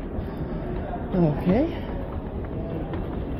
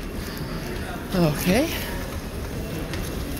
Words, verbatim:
Okay.